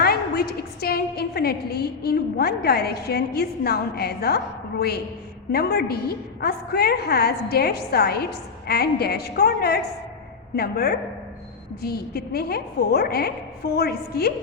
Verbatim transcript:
line which extends infinitely in one direction is known as a ray. Number D. A square has dash sides and dash corners. Number G. कितने हैं? Four and four इसकी